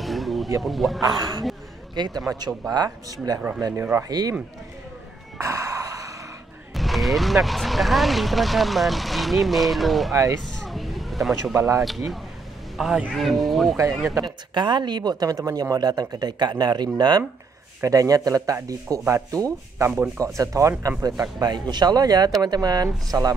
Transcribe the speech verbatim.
dulu, dia pun buat ah. Oke, kita mau coba. Bismillahirrahmanirrahim. Ah, enak sekali teman-teman. Ini Melo Ice. Kita mau coba lagi. Ayo, kayaknya tepat sekali buat teman-teman yang mau datang kedai Kak Narimnam. Kedainya terletak di Kok Batu, Tambun Kok Seton, Ampel Tak Bai. InsyaAllah ya teman-teman. Salam.